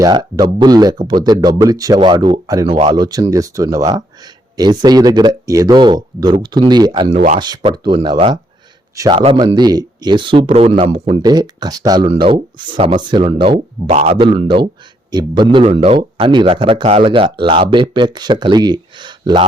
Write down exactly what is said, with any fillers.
డబ్బులు లేకపోతే డబ్బులు ఇచ్చేవాడు అని నువ్వు ఆలోచన చేస్తున్నావా? యేసయ్య దగ్గర ఏదో దొరుకుతుంది అని నువ్వు ఆశపడుతూ ఉన్నావా? చాలామంది యేసు ప్రభువుని నమ్ముకుంటే కష్టాలుండవు, సమస్యలుండవు, బాధలుండవు, ఇబ్బందులుండవు అని రకరకాలుగా లాభాపేక్ష కలిగి లా